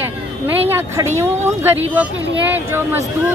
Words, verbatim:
मैं यहाँ खड़ी हूँ उन गरीबों के लिए जो मजदूर